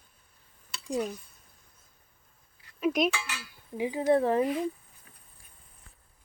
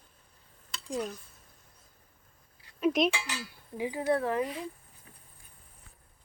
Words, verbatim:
Yeah. Auntie, did you do the drawing?